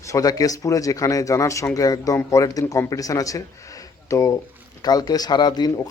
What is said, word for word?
সোজা কেশপুরে, যেখানে জানার সঙ্গে একদম পরের দিন কম্পিটিশান আছে। তো কালকে সারা দিন